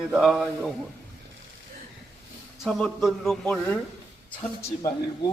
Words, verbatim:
영혼 참았던 눈물 참지 말고